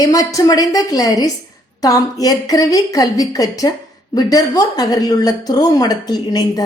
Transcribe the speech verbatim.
ஏமாற்றமடைந்த Claris தாம் ஏற்கனவே கல்வி கற்ற விட்டர்போர் நகரில் உள்ள துறவு மடத்தில் இணைந்தார்.